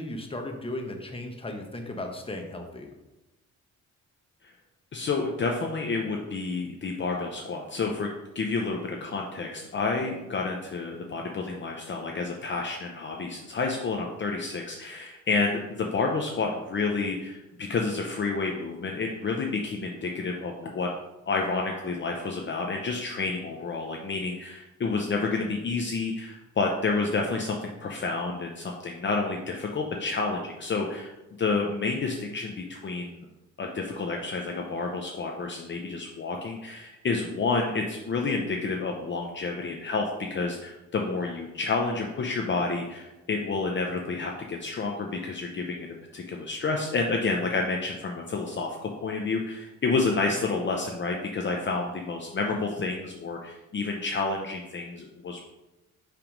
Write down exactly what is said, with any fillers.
you started doing that changed how you think about staying healthy? So definitely it would be the barbell squat. So for give you a little bit of context, I got into the bodybuilding lifestyle like as a passionate hobby since high school and I'm thirty-six. And the barbell squat really, because it's a free weight movement, it really became indicative of what ironically life was about and just training overall. Like meaning it was never going to be easy, but there was definitely something profound and something not only difficult but challenging. So the main distinction between a difficult exercise like a barbell squat versus maybe just walking is one, it's really indicative of longevity and health because the more you challenge and push your body, it will inevitably have to get stronger because you're giving it a particular stress. And again, like I mentioned from a philosophical point of view, it was a nice little lesson, right? Because I found the most memorable things or even challenging things was